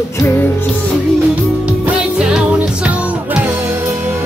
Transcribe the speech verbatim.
Can't you see?